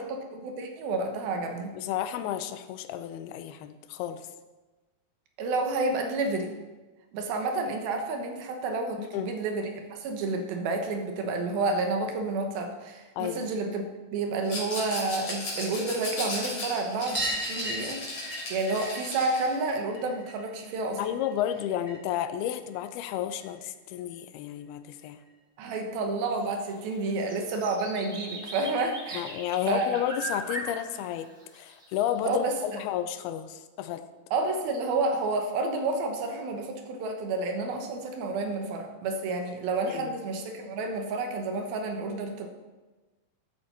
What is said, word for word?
تطبقه تاني ووقتها عجبني. بصراحة ما رشحوش ابدا لأي حد خالص. لو هيبقى دليفري بس عامة انت عارفة ان انت حتى لو هتطلبي مم. دليفري المسج اللي بتتبعت لك بتبقى اللي هو، لان انا بطلب من واتساب، ايوه. المسج اللي بتب- بيبقى اللي هو ال- الاوردر هيطلع من الفرع بعد ستين دقيقة، يعني لو في ساعة كاملة الاوردر متحركش فيها اصلا. ايوه برضو، يعني انت ليه هتبعتلي حواوشي بعد ستين دقيقة يعني بعد ساعة؟ هيطلعوا بعد ستين دقيقة لسه بقى عقبال ما يجيلك، فاهمة؟ ما يعني ف هو كده برضه ساعتين ثلاث ساعات، اللي هو برضه اه بس محتاجة حواوشي خلاص قفلت. اه بس اللي هو هو في ارض الواقع بصراحه ما بياخدش كل الوقت ده، لان انا اصلا ساكنه قريب من الفرع، بس يعني لو انا مم. حد مش ساكن قريب من الفرع كان زمان فعلا الاوردر